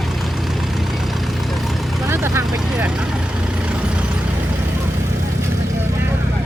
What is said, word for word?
ก็น่าจะทางไปเขื่อนนะ